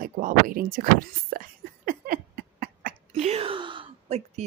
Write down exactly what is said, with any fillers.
like while waiting to go to set. Like these